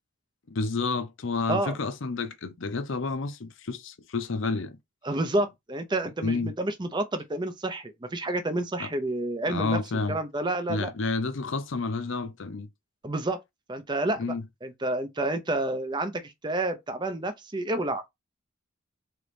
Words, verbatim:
بالظبط. هو اه الفكرة أصلا الدك- الدكاترة بقى مصر بفلوس فلوسها غالية. بالظبط، يعني انت انت مش مم. انت مش متغطى بالتامين الصحي، مفيش حاجه تامين صحي علم اه النفس فعلا. والكلام ده، لا لا لا. العيادات الخاصة ملهاش دعوة بالتأمين. بالظبط، فانت لا بقى، مم. انت انت انت عندك اكتئاب، تعبان نفسي، اولع.